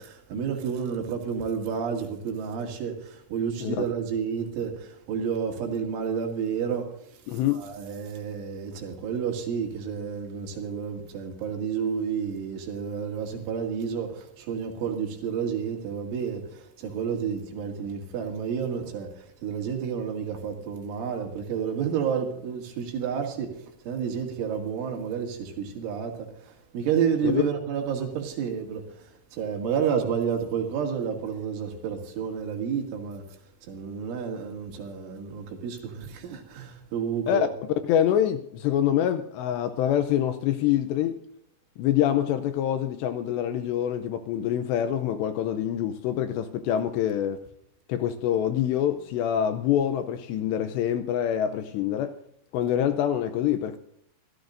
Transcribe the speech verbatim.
a meno che uno non è proprio malvagio, proprio nasce, voglio uccidere la gente, voglio fare del male davvero, uh-huh. eh, cioè, quello sì, che se, se ne, cioè, in paradiso lui, se arrivasse in paradiso sogna ancora di uccidere la gente, va bene, cioè, quello ti, ti meriti l'inferno, ma io non, cioè, c'è della gente che non ha mica fatto male, perché dovrebbe trovare, suicidarsi, c'è di gente che era buona, magari si è suicidata, mica devi vivere quella cosa per sempre. Cioè, magari ha sbagliato qualcosa, le ha portato esasperazione alla vita, ma cioè, non, è, non, cioè, non capisco perché. Eh, perché noi, secondo me, attraverso i nostri filtri, vediamo certe cose, diciamo, della religione, tipo appunto l'inferno, come qualcosa di ingiusto, perché ci aspettiamo che, che questo Dio sia buono a prescindere, sempre e a prescindere, quando in realtà non è così, perché